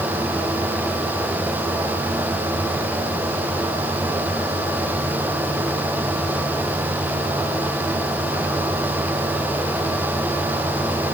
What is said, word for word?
(no speech)